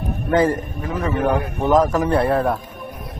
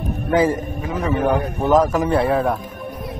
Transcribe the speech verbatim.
那那怎么着？不拉可能面眼的。